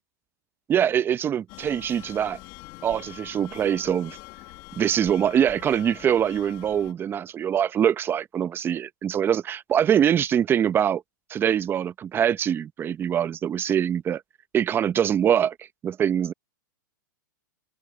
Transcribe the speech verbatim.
Yeah, it, it sort of takes you to that artificial place of this is what my yeah, it kind of you feel like you're involved and that's what your life looks like when obviously it, in some way it doesn't. But I think the interesting thing about today's world or compared to Brave New World is that we're seeing that it kind of doesn't work. The things